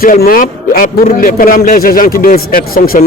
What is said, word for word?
Actuellement, pour les, par exemple, les agents qui doivent être fonctionnels,